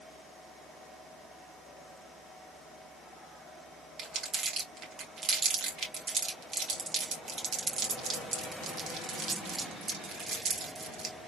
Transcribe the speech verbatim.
(no speech)